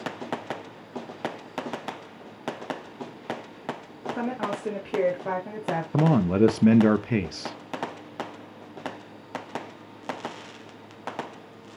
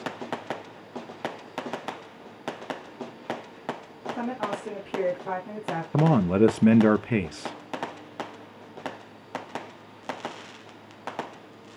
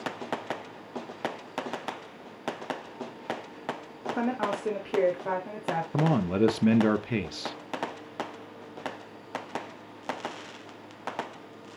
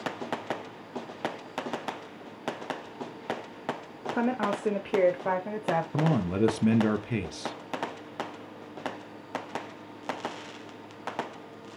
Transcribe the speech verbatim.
Clement Austin appeared five minutes after. Come on, let us mend our pace.